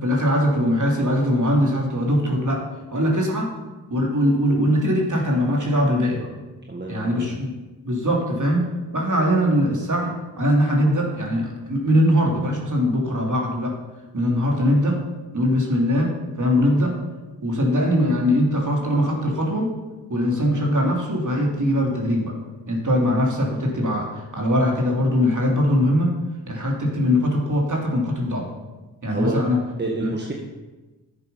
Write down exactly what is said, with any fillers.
في الاخر عايزك تبقى محاسب، عايزك تبقى مهندس، عايزك تبقى دكتور، لا اقول لك اسعى والنتيجه دي بتاعتك، ما مالكش دعوه بالباقي يعني. مش بالظبط فاهم؟ فاحنا علينا السعي، علينا ان احنا نبدا يعني من النهارده، بلاش مثلا بكره بعده، لا من النهارده نبدا نقول بسم الله فاهم، ونبدا. وصدقني يعني انت خلاص طالما خدت الخطوه والانسان بيشجع نفسه، فهي بتيجي بقى بالتدريج بقى. انت تقعد مع نفسك وتكتب على ورقه كده، برده من الحاجات برده المهمه يعني، حاجات تكتب من نقاط القوه بتاعتك ونقاط الضعف. يعني مثلا المشكله